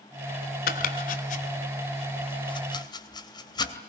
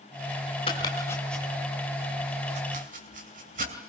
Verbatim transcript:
(no speech)